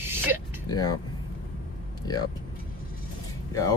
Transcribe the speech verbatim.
Shit. Yeah. Yep. Yeah.